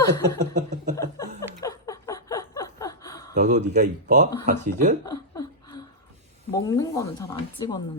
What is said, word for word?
너도 네가 이뻐? 박시준? 먹는 거는 잘 안 찍었는데